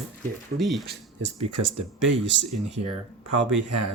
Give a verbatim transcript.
it leaked is because the base in here probably has